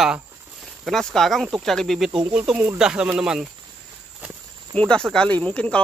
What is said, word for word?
Karena sekarang untuk cari bibit unggul tuh mudah teman-teman, mudah sekali. Mungkin kalau